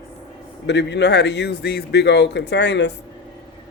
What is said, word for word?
But if you know how to use these big old containers,